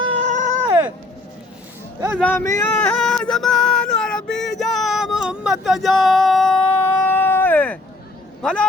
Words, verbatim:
जामिया है ज़मान अरबी जा मोहम्मद जा भला